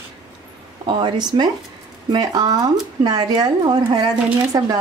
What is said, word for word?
और इसमें मैं आम, नारियल और हरा धनिया सब डाल